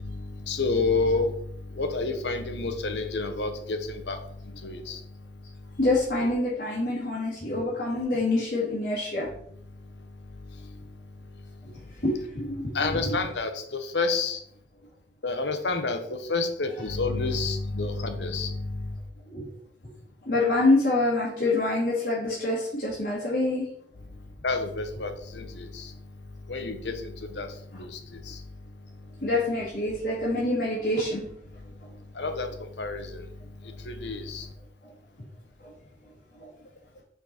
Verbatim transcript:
So, what are you finding most challenging about getting back into it? Just finding the time and honestly overcoming the initial inertia. I understand that the first I understand that the first step is always the hardest. But once I'm actually drawing, it's like the stress just melts away. That's the best part, isn't it? When you get into that flow state. Definitely, it's like a mini meditation. I love that comparison. It really is.